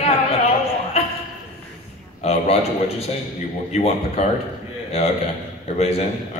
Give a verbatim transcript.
Uh, Roger, what'd you say? You you want Picard? Yeah. Yeah. Okay. Everybody's in.